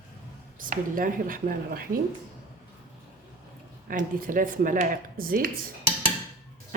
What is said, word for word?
بسم الله الرحمن الرحيم. عندي ثلاث ملاعق زيت،